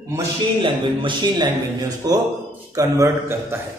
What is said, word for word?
Machine language machine language में उसको convert करता है।